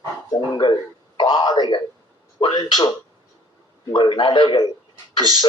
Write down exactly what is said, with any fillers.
உங்கள் பாதைகள் ஒன்றும் உங்கள் நடைகள்